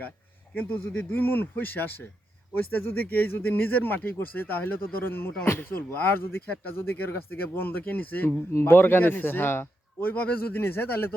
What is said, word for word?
কিন্তু যদি দুই মন হইসে আসে ওইটা যদি কে যদি নিজের মাটি করছে তাহলে তো ধরুন মোটামুটি চলবো। আর যদি ক্ষেতটা যদি কেউ কাছ থেকে বন্ধ কে নিছে ওইভাবে যদি নিছে তাহলে